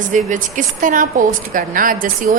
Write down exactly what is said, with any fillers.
ਦੇ ਵਿੱਚ ਕਿਸ ਤਰ੍ਹਾਂ ਪੋਸਟ ਕਰਨਾ, ਅੱਜ ਅਸੀਂ ਉਹ